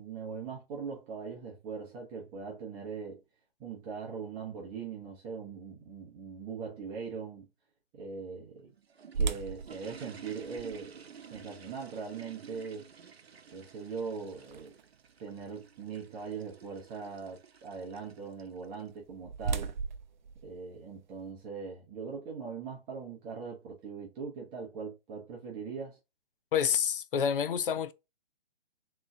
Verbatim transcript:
Me voy más por los caballos de fuerza que pueda tener eh, un carro, un Lamborghini, no sé, un, un, un Bugatti Veyron, eh, que se debe sentir eh, sensacional realmente, qué sé yo, eh, tener mil caballos de fuerza adelante o en el volante como tal. Eh, entonces, yo creo que me voy más para un carro deportivo. ¿Y tú qué tal? ¿Cuál, cuál preferirías? Pues, pues a mí me gusta mucho